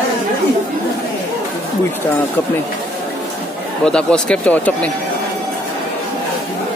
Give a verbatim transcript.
Wih, cakep nih. Buat aquascape cocok nih.